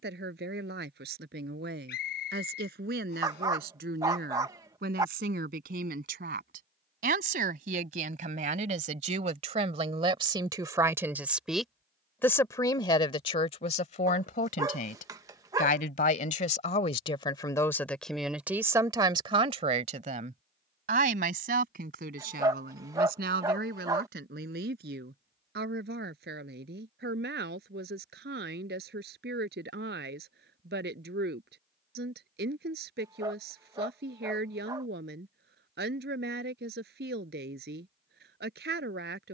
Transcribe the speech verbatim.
that her very life was slipping away, as if when that voice drew nearer, when that singer became entrapped. "Answer," he again commanded, as the Jew with trembling lips seemed too frightened to speak. The supreme head of the church was a foreign potentate, guided by interests always different from those of the community, sometimes contrary to them. "I myself," concluded Chauvelin, "must now very reluctantly leave you. Au revoir, fair lady." Her mouth was as kind as her spirited eyes, but it drooped. An inconspicuous, fluffy-haired young woman, undramatic as a field daisy, a cataract